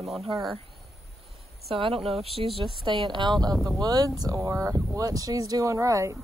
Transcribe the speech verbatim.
on her. So I don't know if she's just staying out of the woods or what she's doing right.